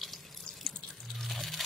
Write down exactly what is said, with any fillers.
(no speech)